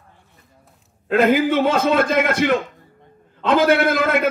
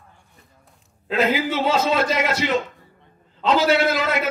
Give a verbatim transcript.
এটা হিন্দু মহাসভার জায়গা ছিল, আমাদের এখানে লড়াইটা